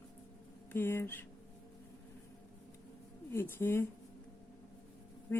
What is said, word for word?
bir, iki